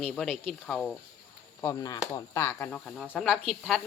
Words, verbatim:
นี่บ่ได้กินข้าวพร้อมหน้าพร้อมตากันเนาะค่ะเนาะสำหรับคลิปถัด